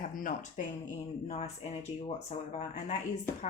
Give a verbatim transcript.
have not been in nice energy whatsoever. And that is the